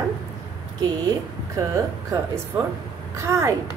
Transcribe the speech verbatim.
K, K, K is for kite.